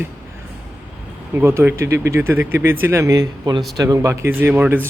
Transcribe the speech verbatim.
গত একটি ভিডিওতে দেখতে পেয়েছিলাম আমি বোনাসটা এবং বাকি যে মনিটাইজেশন